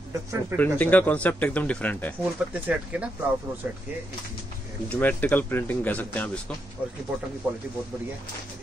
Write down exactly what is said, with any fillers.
Different printing का concept एकदम different है। फूल पत्ते से हटके ना, फ्लावर फ्लोर से हटके, ज्योमेट्रिकल प्रिंटिंग कह सकते हैं आप इसको। और इसकी बॉटम की क्वालिटी बहुत बढ़िया है।